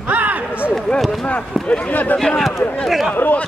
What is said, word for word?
Max! Max!